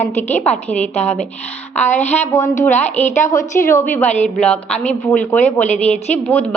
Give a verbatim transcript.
এখান থেকেই পাঠিয়ে দিতে হবে। আর হ্যাঁ বন্ধুরা, এটা হচ্ছে রবিবারের ব্লগ, আমি ভুল করে বলে দিয়েছি বুধবার।